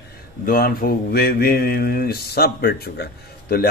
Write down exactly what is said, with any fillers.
दुआन फूक वे, वे, वे, वे सब पिट चुका है। तो